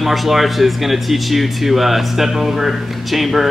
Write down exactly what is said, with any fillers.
Martial arts is going to teach you to uh, step over, chamber,